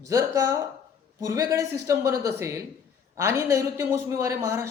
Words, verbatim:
जर का पूर्वेकडे सिस्टम बनत असेल आणि नैऋत्य मोसमी वारे महाराष्ट्र